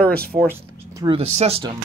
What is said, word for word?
is forced through the system.